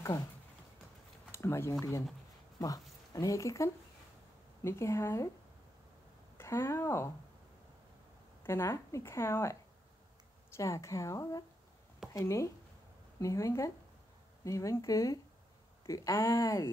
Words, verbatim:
Kan majeng rian mah ini cái kan ní cái hai khao cái ná ní khao ấy trà khao đó hay ní ní với cái ní với cứ cứ a